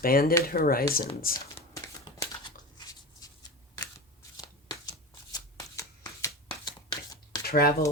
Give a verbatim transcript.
Expanded horizons. Travel